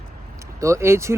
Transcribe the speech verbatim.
তো এই ছিল